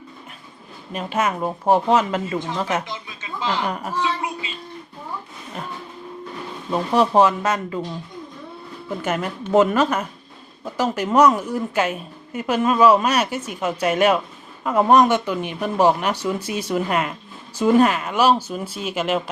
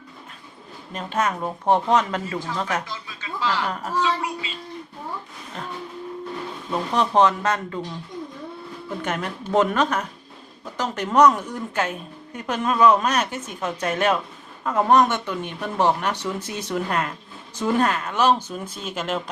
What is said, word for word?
แนวทางหลวงพ่อพรบรรดุงเนาะค่ะอ่าอ่าอ่าหลวงพ่อพรบ้านดุงคนไก่มาบนเนาะค่ะก็ต้องไปมองอื่นไก่ที่เพิ่นมาเว้ามากก็สิเข้าใจแล้วเฮาก็มองแต่ตัวนี้เพิ่นบอกนะศูนย์สี่ ศูนย์ห้า ศูนย์ห้าล่องศูนย์สี่ก็แล้วกัน